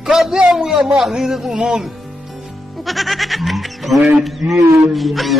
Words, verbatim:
Cadê a mulher mais linda do mundo?